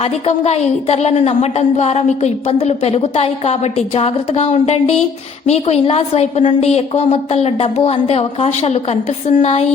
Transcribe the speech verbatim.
అధికంగా ఇతరులను నమ్మటం ద్వారా మీకు ఇబ్బందులు పెరుగుతాయి కాబట్టి జాగ్రత్తగా ఉండండి. మీకు ఇన్లాస్ వైపు నుండి ఎక్కువ మొత్తంలో డబ్బు అందే అవకాశాలు కనిపిస్తున్నాయి.